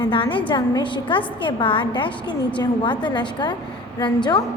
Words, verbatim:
मैदान जंग में शिकस्त के बाद डैश के नीचे हुआ तो लश्कर रंजो